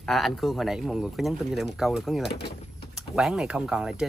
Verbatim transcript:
À, anh Khương hồi nãy mọi người có nhắn tin cho để một câu là có nghĩa là quán này không còn là trên